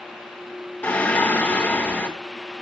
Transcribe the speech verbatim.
(no speech)